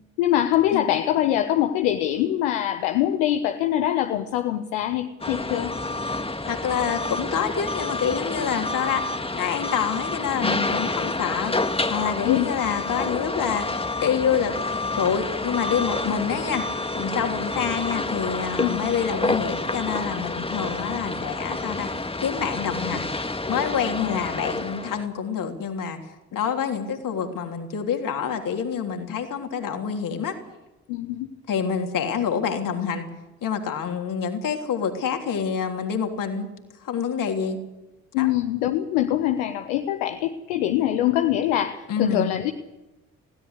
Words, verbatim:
Nhưng mà hông biết là bạn có bao giờ có một cái địa điểm mà bạn muốn đi và cái nơi đó là vùng sâu vùng xa hay hay chưa? Thật là cũng có chứ, nhưng mà, kiểu, giống như là, sao ta, nó an toàn ấy, cho nên là mình cũng không sợ. Hoặc là, kiểu, giống như Ừm. là, có những lúc là đi du lịch bụi, nhưng mà đi một mình á nha, vùng sâu vùng xa nha, thì, ờ, Ừm. maybe là nguy hiểm, cho nên là mình thường á là sẽ, sao ta, kiếm bạn đồng hành. Mới quen hay là bạn thân cũng được, nhưng mà đối với những cái khu vực mà mình chưa biết rõ và, kiểu, giống như, mình thấy có một cái độ nguy hiểm á, Ừm hứm. thì mình sẽ rủ bạn đồng hành. Nhưng mà còn những cái khu vực khác thì, ờ, mình đi một mình, không vấn đề gì. Đó. Ừm, đúng, mình cũng hoàn toàn đồng ý với bạn cái cái điểm này luôn. Có nghĩa là thường thường Ừm. là